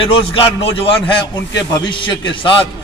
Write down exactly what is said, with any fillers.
बेरोजगार नौजवान हैं, उनके भविष्य के साथ